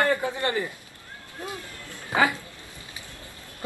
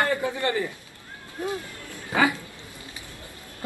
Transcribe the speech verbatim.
कधी कधी